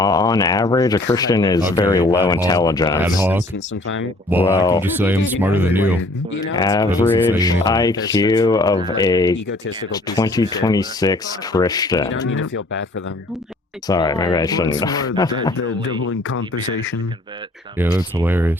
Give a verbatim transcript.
On average, a Christian is okay, very low intelligence. Ad hoc. Well, well, I can just say I'm smarter than you. Average I Q of a twenty twenty-six Christian. You don't need to feel bad for them. Sorry, maybe I shouldn't. That's more the, the doubling compensation. Yeah, that's hilarious.